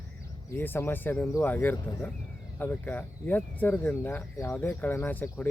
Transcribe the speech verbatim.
ಈ ಸಮಸ್ಯೆದೊಂದು ಆಗಿರ್ತದೆ. ಅದಕ್ಕೆ ಎಚ್ಚರದಿಂದ ಯಾವುದೇ ಕಳೆನಾಶಕ ಹೊಡಿ